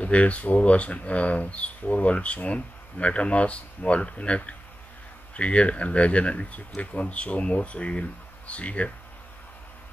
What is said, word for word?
So there is four version, uh, four wallets shown: MetaMask, Wallet Connect, Trezor, and Ledger. And if you click on Show More, so you will see here.